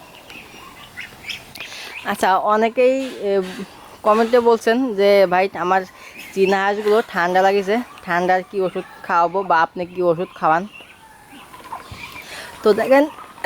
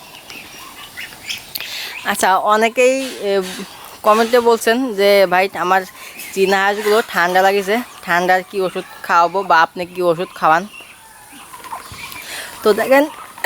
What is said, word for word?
আচ্ছা, অনেকেই কমেন্টে বলছেন যে ভাই আমার চীনা হাঁসগুলো ঠান্ডা লাগেছে, ঠান্ডার কি ওষুধ খাওয়াবো বা আপনি কি ওষুধ খাওয়ান? তো দেখেন